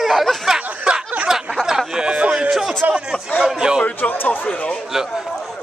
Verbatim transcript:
Yeah. I thought he dropped off. I thought he dropped off, you know. Look.